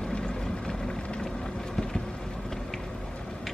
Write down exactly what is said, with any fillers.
(no speech)